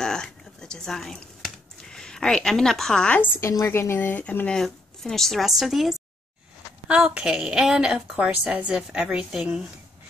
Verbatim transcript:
the, of the design. All right, I'm gonna pause and we're gonna, I'm gonna finish the rest of these. Okay, and of course, as if everything